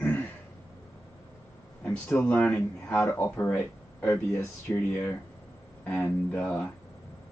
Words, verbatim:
I'm still learning how to operate O B S Studio, and uh,